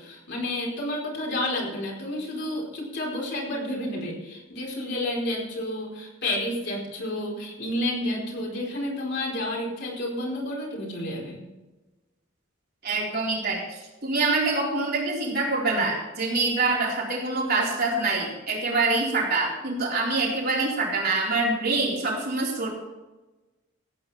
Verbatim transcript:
মানে তোমার কোথাও যাওয়া লাগবে না, তুমি শুধু চুপচাপ বসে একবার ভেবে নেবে যে সুইজারল্যান্ড যাচ্ছ, প্যারিস যাচ্ছ, ইংল্যান্ড যাচ্ছ, যেখানে তোমার যাওয়ার ইচ্ছা, চোখ বন্ধ করবে তুমি চলে যাবে। একদমই তাই। তুমি আমাকে কখনো দেখলে চিন্তা করবে না যে মেয়েটার সাথে কোনো কাজ টাজ নাই, একেবারেই ফাঁকা, কিন্তু আমি একেবারেই ফাঁকা না, আমার ব্রেন সবসময় স্টোর